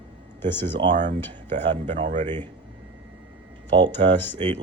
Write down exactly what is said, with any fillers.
This is armed, if it hadn't been already. Fault test, eight